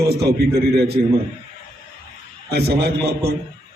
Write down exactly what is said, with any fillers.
વ્યવસ્થા ઊભી કરી રહ્યા છે એમાં આ સમાજમાં પણ